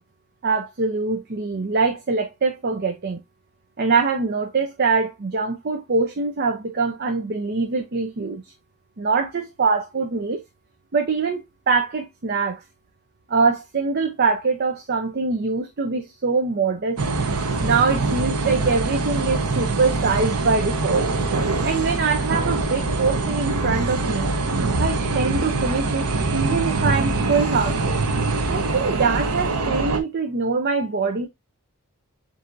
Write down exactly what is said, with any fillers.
Absolutely, like selective forgetting. And I have noticed that junk food portions have become unbelievably huge. Not just fast food meals, but even packet snacks. A single packet of something used to be so modest. Now it feels like everything is supersized by default. And when I have a big portion in front of me, I tend to finish it even if I'm full halfway. I think that has trained me to ignore my body.